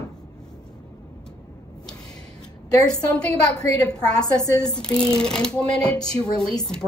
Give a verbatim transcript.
There's something about creative processes being implemented to release